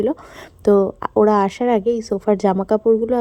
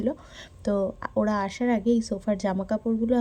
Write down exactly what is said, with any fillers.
তো ওরা আসার আগে এই সোফার জামা কাপড়গুলো